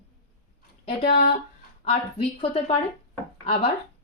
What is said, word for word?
এটা আট উইক হতে পারে, আবার